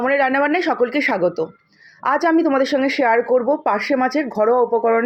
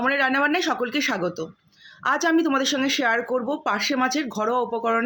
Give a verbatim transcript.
আমার রান্নাবান্নায় সকলকে স্বাগত। আজ আমি তোমাদের সঙ্গে শেয়ার করব পার্শে মাছের ঘরোয়া উপকরণে